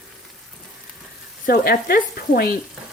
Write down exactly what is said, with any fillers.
So at this point,